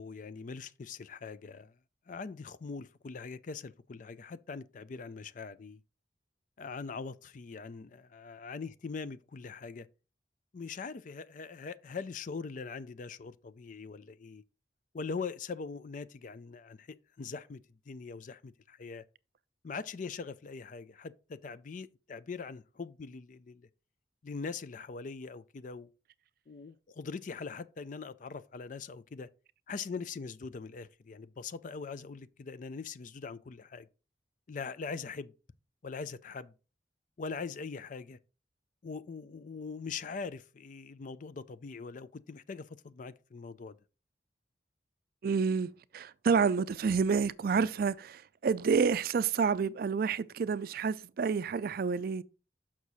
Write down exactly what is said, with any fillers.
ويعني ما لوش نِفْس لحاجة، عندي خمول في كل حاجة، كسل في كل حاجة، حتى عن التعبير عن مشاعري، عن عواطفي، عن عن اهتمامي بكل حاجة. مش عارف ه ه ه هل الشعور اللي أنا عندي ده شعور طبيعي والّا إيه؟ والّا هو سببه ناتج عن عن ح عن زحمة الدنيا وزحمة الحياة؟ ما عادش ليّا شغف لأي حاجة، حتى تعبير التعبير عن حُبّي لل لل للناس اللي حواليّا أو كده و وقدرتي على حتى إن أنا أتعرّف على ناس أو كده، حاسس إن أنا نِفْسي مسدودة من الآخر، يعني ببساطة أوي عايز أقول لِك كده إن أنا نِفْسي مسدودة عن كل حاجة، لا لا عايز أحِب ولا عايز أتحَب ولا عايز أي حاجة. و و ومش عارف آآ الموضوع ده طبيعي والّا لأ، وكنت محتاج أفضفض معاكِ في الموضوع ده. إمم، طبعًا متفهّماك وعارفة قد إيه إحساس صعب يبقى الواحد كده مش حاسس بأي حاجة حواليه،